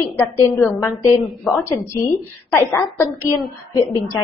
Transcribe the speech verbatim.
định đặt tên đường mang tên Võ Trần Trí tại xã Tân Kiên, huyện Bình Chánh.